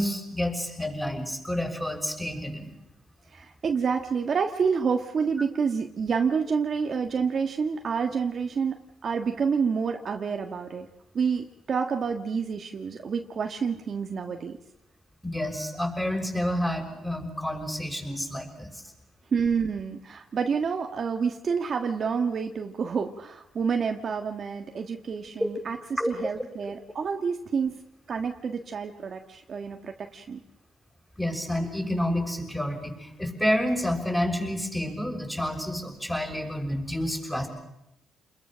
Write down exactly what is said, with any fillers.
news gets headlines, good efforts stay hidden. Exactly, but I feel hopefully because younger genera- uh, generation, our generation, are becoming more aware about it. We talk about these issues, we question things nowadays. Yes, our parents never had um, conversations like this. Hmm. But you know, uh, we still have a long way to go. Women empowerment, education, access to healthcare, all these things connect to the child production, uh, you know, protection. Yes, and economic security. If parents are financially stable, the chances of child labor reduce drastically.